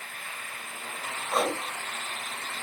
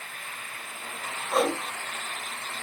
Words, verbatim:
(no speech)